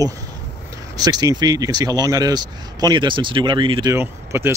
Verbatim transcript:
sixteen feet. You can see how long that is. Plenty of distance to do whatever you need to do. Put this